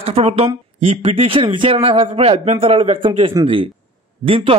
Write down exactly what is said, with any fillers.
రాష్ట్ర ప్రభుత్వం ఈ పిటిషన్ విచారణ అర్హతపై అభ్యంతరాలు వ్యక్తం చేసింది. దీంతో